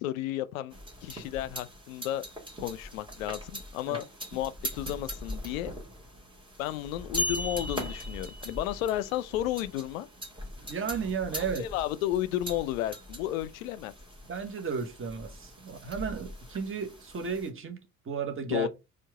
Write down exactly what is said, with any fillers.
soruyu yapan kişiler hakkında konuşmak lazım. Ama muhabbet uzamasın diye ben bunun uydurma olduğunu düşünüyorum. Hani bana sorarsan soru uydurma. Yani yani evet. Cevabı da uydurma oluversin. Bu ölçülemez. Bence de ölçülemez. Hemen ikinci soruya geçeyim. Bu arada gel.